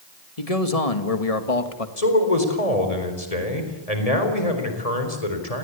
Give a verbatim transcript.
He goes on where we are balked by... So it was called in its day, and now we have an occurrence that attracts